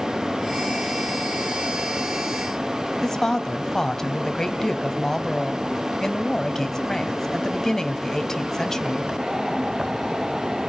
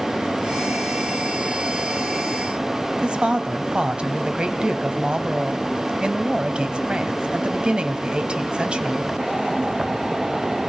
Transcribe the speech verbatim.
His father fought under the great Duke of Marlborough in the war against France at the beginning of the eighteenth century.